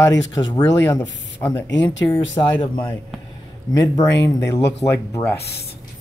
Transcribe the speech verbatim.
bodies, because really on the on the anterior side of my midbrain they look like breasts.